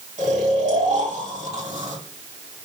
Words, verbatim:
(no speech)